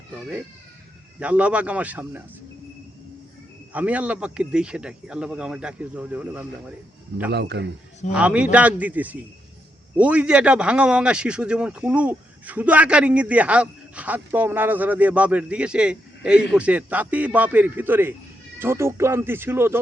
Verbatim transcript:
থাকতে হবে যে আল্লাহ পাক আমার সামনে আছে, আমি আল্লাহ পাককে দেখে ডাকি, আল্লাহ পাক আমার ডাকি বলে বান্দা আমারে আমি ডাক দিতেছি। ওই যে একটা ভাঙা ভাঙা শিশু যেমন খুলু শুধু আকার ইঙ্গিত দিয়ে হাত হাত পা নাড়াচাড়া দিয়ে বাপের দিকে সে এই করছে, তাতে বাপের ভিতরে যত ক্লান্তি ছিল